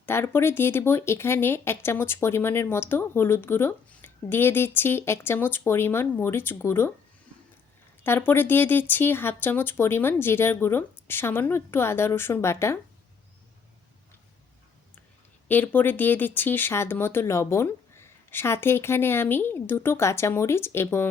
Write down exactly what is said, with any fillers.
তারপরে দিয়ে দেব এখানে এক চামচ পরিমাণের মতো হলুদ গুঁড়ো, দিয়ে দিচ্ছি এক চামচ পরিমাণ মরিচ গুঁড়ো, তারপরে দিয়ে দিচ্ছি হাফ চামচ পরিমাণ জিরার গুঁড়ো, সামান্য একটু আদা রসুন বাটা, এরপরে দিয়ে দিচ্ছি স্বাদ মতো লবণ, সাথে এখানে আমি দুটো কাঁচামরিচ এবং